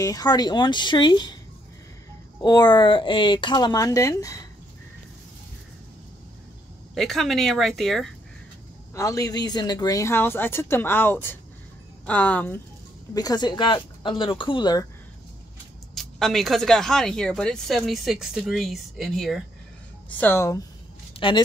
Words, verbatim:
a hardy orange tree or a calamandin. They're coming in right there. I'll leave these in the greenhouse. I took them out um, because it got a little cooler. I mean, because it got hot in here, but it's seventy-six degrees in here. So, and it's